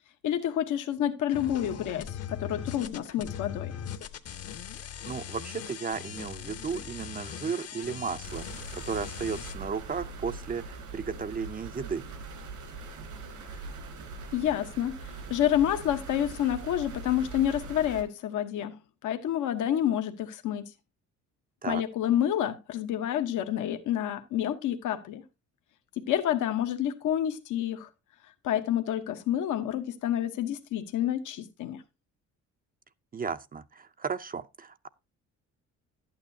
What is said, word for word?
Или ты хочешь узнать про любую грязь, которую трудно смыть водой? Ну, вообще-то я имел в виду именно жир или масло, которое остается на руках после приготовления еды. Ясно. Жир и масло остаются на коже, потому что не растворяются в воде, поэтому вода не может их смыть. Так, Молекулы мыла разбивают жир на, и- на мелкие капли. Теперь вода может легко унести их, поэтому только с мылом руки становятся действительно чистыми. ясно. Хорошо.